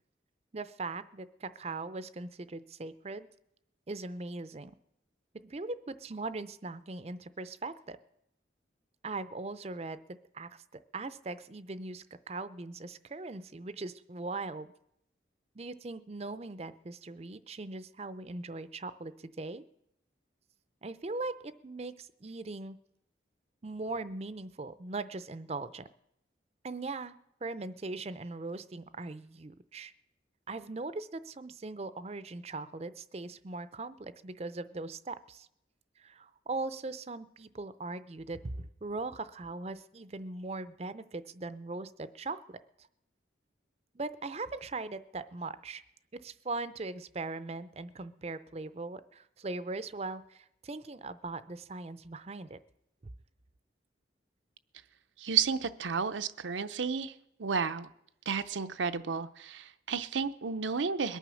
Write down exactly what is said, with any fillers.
The fact that cacao was considered sacred is amazing. It really puts modern snacking into perspective. I've also read that Azte- Aztecs even used cacao beans as currency, which is wild. Do you think knowing that history changes how we enjoy chocolate today? I feel like it makes eating more meaningful, not just indulgent. And yeah, fermentation and roasting are huge. I've noticed that some single origin chocolates taste more complex because of those steps. Also, some people argue that raw cacao has even more benefits than roasted chocolate. But I haven't tried it that much. It's fun to experiment and compare flavor, flavors while thinking about the science behind it. Using cacao as currency? Wow, that's incredible. I think knowing the